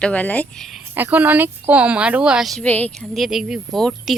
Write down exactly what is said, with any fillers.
রাত্রেবেলায়। এখন অনেক কম, আরও আসবে, এখান দিয়ে দেখবি ভর্তি